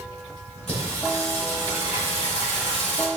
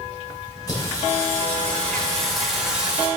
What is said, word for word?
(no speech)